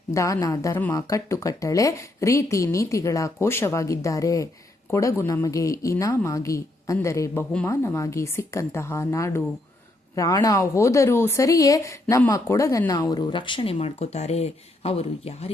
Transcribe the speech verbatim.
ದಾನ ಧರ್ಮ ಕಟ್ಟುಕಟ್ಟಳೆ ರೀತಿ ನೀತಿಗಳ ಕೋಶವಾಗಿದ್ದಾರೆ. ಕೊಡಗು ನಮಗೆ ಇನಾಮಾಗಿ ಅಂದರೆ ಬಹುಮಾನವಾಗಿ ಸಿಕ್ಕಂತಹ ನಾಡು. ಪ್ರಾಣ ಹೋದರೂ ಸರಿಯೇ ನಮ್ಮ ಕೊಡಗನ್ನ ಅವರು ರಕ್ಷಣೆ ಮಾಡ್ಕೋತಾರೆ. ಅವರು ಯಾರು